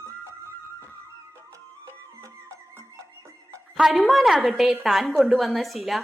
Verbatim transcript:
ഹനുമാനാകട്ടെ താൻ കൊണ്ടുവന്ന ശില